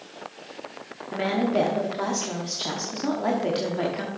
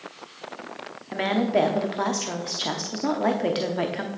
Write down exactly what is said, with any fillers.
A man in bed with a plaster on his chest was not likely to invite company.